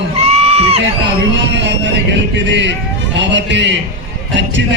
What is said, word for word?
cricket అభిమానులందరినీ గెలిపింది కాబట్టి ఖచ్చితంగా